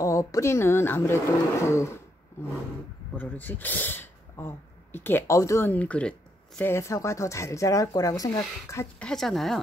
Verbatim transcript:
어, 뿌리는 아무래도 그 어, 뭐라 그러지? 어, 이렇게 어두운 그릇에서가 더 잘 자랄 거라고 생각하잖아요.